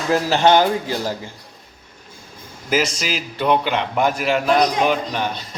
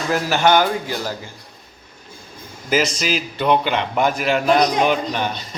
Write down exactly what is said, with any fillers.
બેન હા આવી ગયા લાગે. દેશી ઢોકળા બાજરાના લોટના.